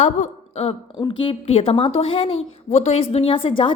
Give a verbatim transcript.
अब उनकी प्रियतमा तो है नहीं, वो तो इस दुनिया से जा